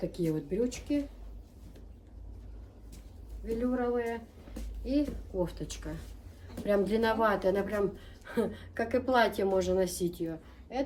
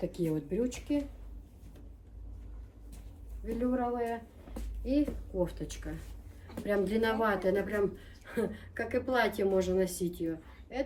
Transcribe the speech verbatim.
такие вот брючки велюровые и кофточка. Прям длинноватая, она прям как и платье можно носить ее.